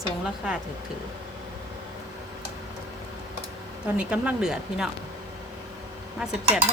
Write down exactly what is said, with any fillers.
ทรงราคาถือๆตอนนี้กำลังเดือดพี่น้องมาแซ่บๆ